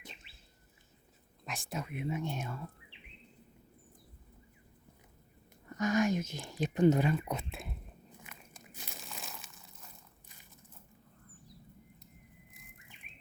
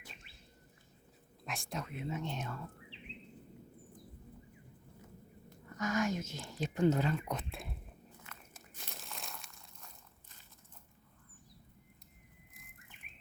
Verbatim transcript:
맛있다고 유명해요. 아, 여기 예쁜 노란 꽃.